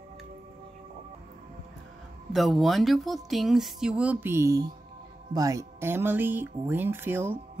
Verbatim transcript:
The Wonderful Things You Will Be by Emily Winfield